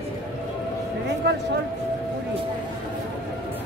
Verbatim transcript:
Me vengo al sol.